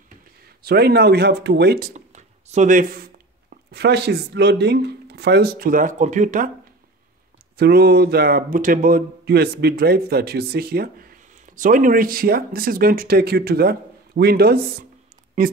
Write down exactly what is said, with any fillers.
So right now we have to wait. So the flash is loading files to the computer through the bootable U S B drive that you see here. So when you reach here, this is going to take you to the Windows